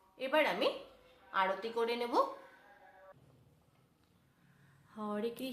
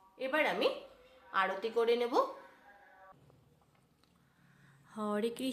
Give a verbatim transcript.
এবার আমি আরতি করে নেব। হরে কৃষ্ণ।